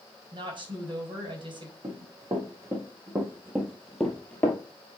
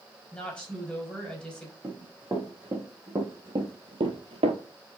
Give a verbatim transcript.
not smooth over. I just